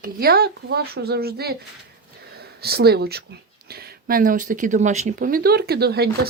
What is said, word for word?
Як вашу завжди сливочку. У мене ось такі домашні помідорки, довгенька